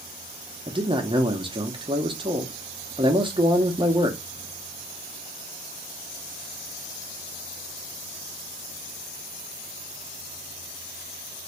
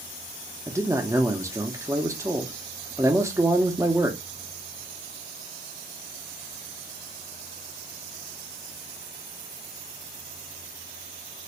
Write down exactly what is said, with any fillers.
I did not know I was drunk till I was told, but I must go on with my work.